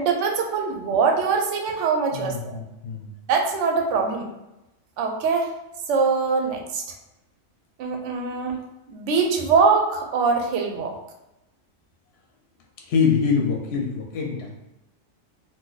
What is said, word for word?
It depends upon what you are seeing and how much you are seeing. That's not a problem. Okay, so next. Mm-mm. Beach walk or hill walk? Hill, hill walk, hill walk, anytime.